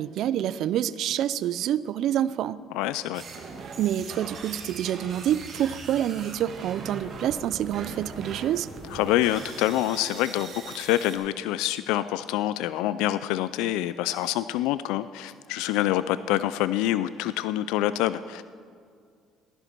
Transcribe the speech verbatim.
familiale et la fameuse chasse aux œufs pour les enfants. Ouais, c'est vrai. Mais toi, du coup, tu t'es déjà demandé pourquoi la nourriture prend autant de place dans ces grandes fêtes religieuses? Ah bah oui, hein, totalement, hein. C'est vrai que dans beaucoup de fêtes, la nourriture est super importante, elle est vraiment bien représentée et bah, ça rassemble tout le monde, quoi. Je me souviens des repas de Pâques en famille où tout tourne autour de la table.